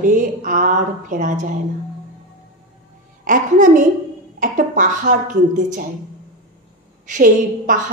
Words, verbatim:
আর ফেরা যায় না। এখন আমি একটা পাহাড় কিনতে চাই। সেই পাহাড়